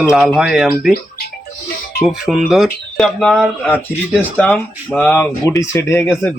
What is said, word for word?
লাল হয় এই আমটি, খুব সুন্দর। আপনার থ্রি টেস্ট আম গুটি সেট হয়ে গেছে।